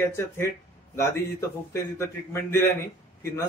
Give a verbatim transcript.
याच्या थेट गादी जिथं फुगते तिथं ट्रीटमेंट दिल्याने ती